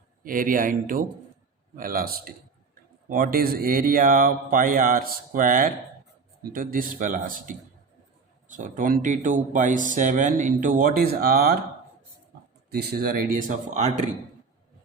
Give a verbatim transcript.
area into velocity. What is area? Pi r square into this velocity. So twenty-two pi seven into what is r? This is the radius of artery.